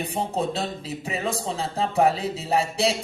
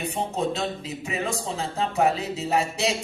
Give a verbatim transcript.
Il faut qu'on donne des prêts. Lorsqu'on entend parler de la dette,